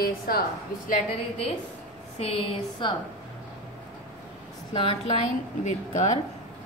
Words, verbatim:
Sesa. Which letter is this? Sesa. Slant line with curve.